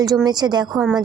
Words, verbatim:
জমেছে দেখো আমাদের